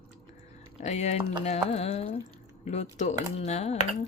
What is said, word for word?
Ayan na. Luto na.